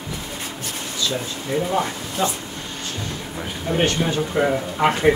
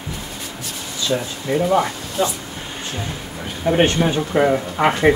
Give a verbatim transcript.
Dus uh, nee, dat waar. Ja. Dus, uh, hebben deze mensen ook uh, aangegeven.